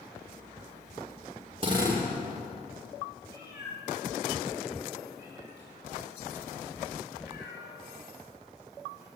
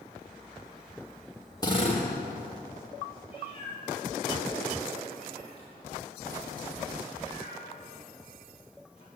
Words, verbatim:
(no speech)